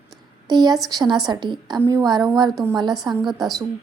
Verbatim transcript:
ते याच क्षणासाठी आम्ही वारंवार तुम्हाला सांगत असू.